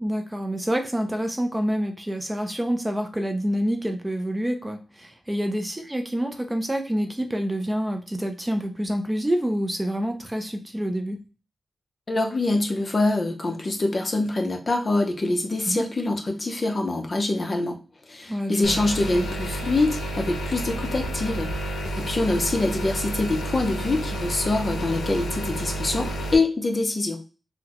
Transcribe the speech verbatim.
D'accord, mais c'est vrai que c'est intéressant quand même et puis, heu, c'est rassurant de savoir que la dynamique, elle peut évoluer, quoi. Et il y a des signes qui montrent comme ça qu'une équipe, elle devient, heu, petit à petit un peu plus inclusive ou c'est vraiment très subtil au début? Alors oui, hein, tu le vois, euh, quand plus de personnes prennent la parole et que les idées Mmh. circulent entre différents membres, hein, généralement. Ouais, je Les vois. échanges deviennent plus fluides, avec plus d'écoute active. Et puis on a aussi la diversité des points de vue qui ressort dans la qualité des discussions et des décisions.